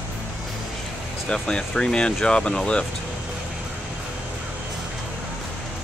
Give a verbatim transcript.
It's definitely a three-man job in a lift.